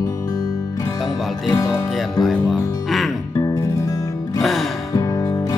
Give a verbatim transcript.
tăng vào tê to kèn lại vào